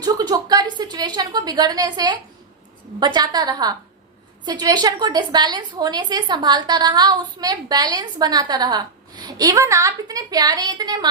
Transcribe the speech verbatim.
झुक झुक कर इस सिचुएशन को बिगड़ने से बचाता रहा, सिचुएशन को डिसबैलेंस होने से संभालता रहा, उसमें बैलेंस बनाता रहा। इवन आप इतने प्यारे, इतने